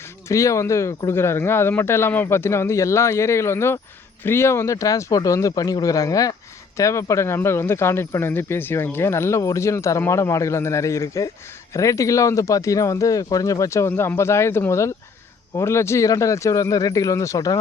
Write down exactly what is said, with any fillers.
ஃப்ரீயாக வந்து கொடுக்குறாருங்க. அது மட்டும் இல்லாமல் பார்த்திங்கன்னா வந்து எல்லா ஏரியாவில் வந்து ஃப்ரீயாக வந்து டிரான்ஸ்போர்ட் வந்து பண்ணி கொடுக்குறாங்க. தேவைப்பட்ட நண்பர்கள் வந்து கான்டாக்ட் பண்ணி வந்து பேசி வாங்கிக்க. நல்ல ஒரிஜினல் தரமான மாடுகள் வந்து நிறைய இருக்குது. ரேட்டுக்கெல்லாம் வந்து பார்த்திங்கன்னா வந்து குறைஞ்சபட்சம் வந்து ஐம்பதாயிரத்து முதல் ஒரு லட்சம் இரண்டு லட்சம் வந்து ரேட்டுகள் வந்து சொல்கிறாங்க.